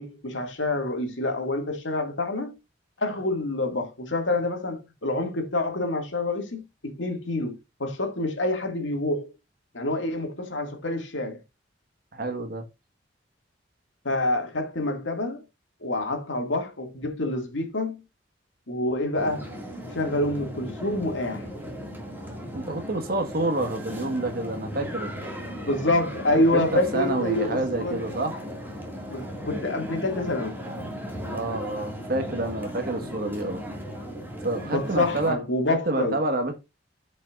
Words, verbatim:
مش على الشارع الرئيسي، لا هو انت الشارع بتاعنا اخره البحر، وشارع تلاتة مثلا العمق بتاعه كده مع الشارع الرئيسي اتنين كيلو، فالشط مش اي حد بيروح، يعني هو ايه مقتصر على سكان الشارع. حلو ده. فخدت مكتبه وقعدت على البحر وجبت السبيكر، وايه بقى شغل ام كلثوم وقاعد. انت كنت بتصور صورة باليوم ده كده انا فاكر. بالظبط ايوه فاكر. ثانوي حاجه زي كده صح؟ كنت قبل تالتة ثانوي. اه فاكر، انا فاكر الصورة دي اه. خدت مكتبة وجبت مكتبة رقبت